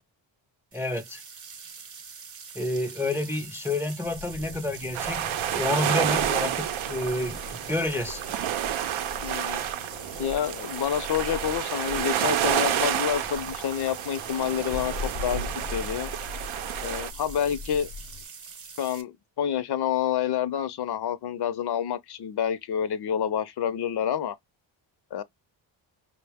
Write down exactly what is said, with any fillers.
Evet. Ee, öyle bir söylenti var. Tabii ne kadar gerçek onu artık e, göreceğiz. Ya bana soracak olursan hani geçen sene yapmadılarsa bu sene yapma ihtimalleri bana çok daha düşük geliyor. Ee, ha belki şu an son yaşanan olaylardan sonra halkın gazını almak için belki öyle bir yola başvurabilirler ama e,